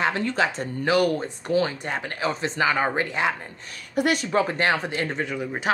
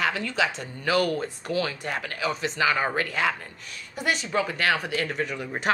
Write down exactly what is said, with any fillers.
happen. You got to know it's going to happen, or if it's not already happening. Because then she broke it down for the individually retired.